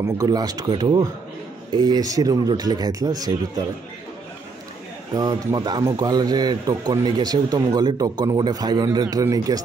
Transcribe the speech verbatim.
हमको लास्ट को AC room जो लिखाई से भर तो मत आम कहला टोकन नहीं आस तो मुझे टोकन गोटे फाइव हंड्रेड नहीं